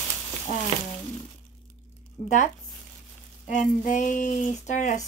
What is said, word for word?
um, dots, and they started as